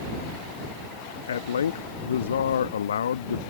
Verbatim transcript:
At length the Tsar allowed the